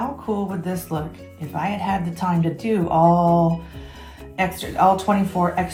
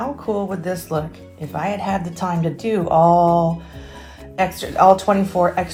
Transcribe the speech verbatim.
How cool would this look if I had had the time to do all extra, all twenty-four extra